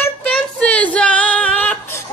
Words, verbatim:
Fences up.